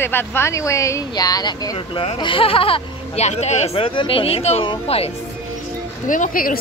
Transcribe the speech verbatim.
De Bad Bunny, güey. Ya, la que... Pero claro. Ya, esto es Benito Juárez. Tuvimos que cruzar.